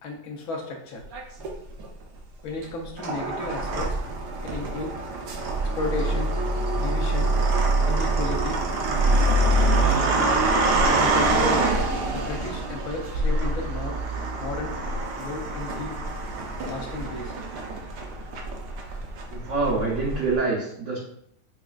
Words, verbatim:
and infrastructure. When it comes to negative aspects, it includes exploitation, division, inequality. The British Empire shaping the modern world in deep, lasting ways. Wow, I didn't realize the